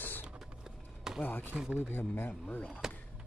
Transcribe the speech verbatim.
Wow, I can't believe we have Matt Murdock.